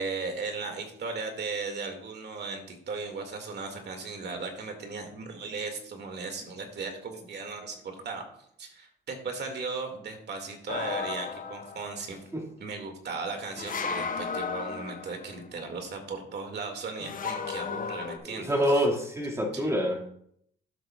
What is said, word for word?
Eh, en la historia de, de alguno en TikTok y en WhatsApp sonaba esa canción y la verdad que me tenía molesto, molesto, molesto, ya es como que ya no la soportaba. Después salió Despacito de Daddy Yankee con Fonsi. Me gustaba la canción, pero después llegó un momento de que literal, o sea, por todos lados sonía como que aburre, ¿me entiendes? Esa no, sí, satura.